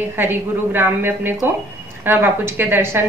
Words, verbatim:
हरि गुरुग्राम में अपने को बापू जी के दर्शन